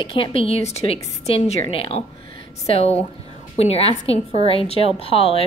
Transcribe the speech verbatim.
It can't be used to extend your nail. So when you're asking for a gel polish,